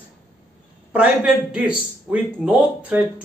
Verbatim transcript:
private deeds with no threat to